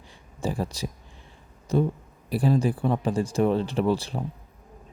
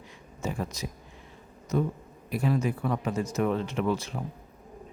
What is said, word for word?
দেখাচ্ছি। তো এখানে দেখুন, আপনাদের তো যেটা বলছিলাম